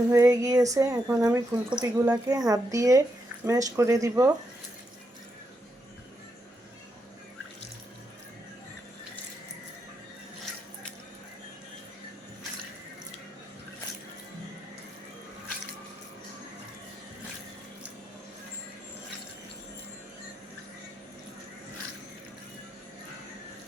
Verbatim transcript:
হয়ে গিয়েছে। এখন আমি ফুলকপিগুলোকে হাত দিয়ে ম্যাশ করে দিব।